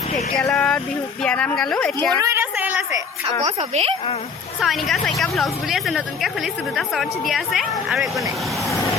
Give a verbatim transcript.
ঢেকিয়ালত বিহু বিয়ানাম গালো এতিয়া মোৰো এটা চেনেল আছে খাব সবে চয়নিকা চয়কা ব্লগছ বুলি আছে নতুনকৈ খুলিছো দুটা শৰ্টছ দিয়া আছে আৰু একো নাই